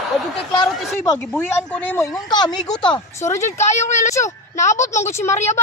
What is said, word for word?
Pwede kay klaro ti soy ba, gibuhian ko nimo. Ingon ka, amigo ta. Suro jud kayo kay Lucio. Naabot man gud si Maria ba?